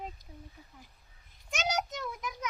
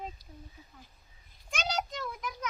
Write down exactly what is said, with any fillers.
चलो उधर